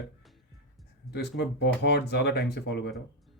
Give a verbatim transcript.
तो इसको मैं बहुत ज़्यादा टाइम से फॉलो कर रहा हूँ।